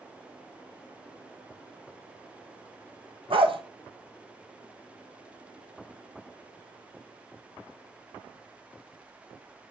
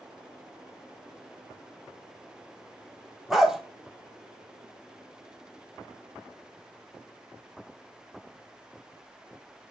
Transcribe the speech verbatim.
(no speech)